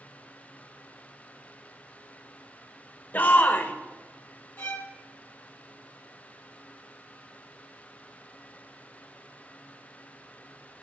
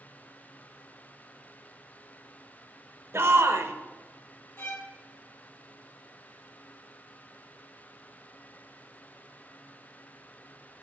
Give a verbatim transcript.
Die!